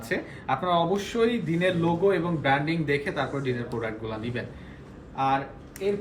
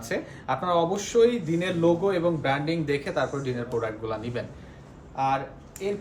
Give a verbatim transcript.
আছে, আপনারা অবশ্যই দিনের লোগো এবং ব্র্যান্ডিং দেখে তারপর দিনের প্রোডাক্টগুলো নেবেন। আর